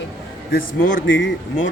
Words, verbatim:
This morning, morning